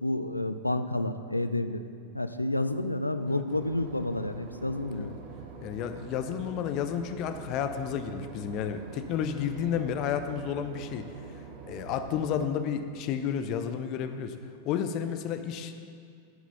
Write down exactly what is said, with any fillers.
Bu e, bankalar, e-devlet her şey yazılım dedi abi. Evet. Kontrol müdür konular yani. Hepsi yazılım. Yani ya, yazılım olmadan yazılım çünkü artık hayatımıza girmiş bizim yani teknoloji girdiğinden beri hayatımızda olan bir şey. E, attığımız adımda bir şey görüyoruz, yazılımı görebiliyoruz. O yüzden senin mesela iş